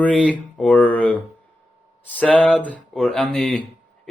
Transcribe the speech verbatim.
angry or sad or any